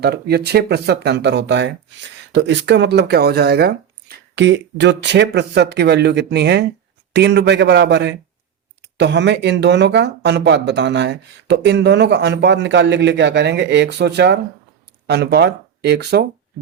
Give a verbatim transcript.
अंतर या छह प्रतिशत का अंतर होता है। तो इसका मतलब क्या हो जाएगा कि जो छह प्रतिशत की वैल्यू कितनी है, तीन रुपए के बराबर है। तो हमें इन दोनों का अनुपात बताना है। तो इन दोनों का अनुपात निकालने के लिए क्या करेंगे, एक सौ चार अनुपात एक सौ